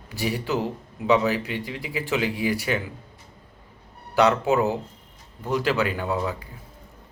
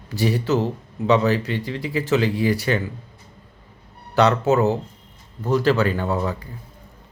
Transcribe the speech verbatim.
যেহেতু বাবা এই পৃথিবী থেকে চলে গিয়েছেন, তারপরও ভুলতে পারি না বাবাকে।